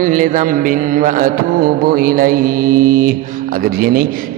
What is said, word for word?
ذنب وأتوب إليه। अगर ये नहीं